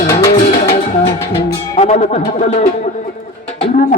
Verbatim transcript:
আমাদের সকলে